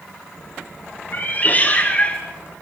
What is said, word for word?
(no speech)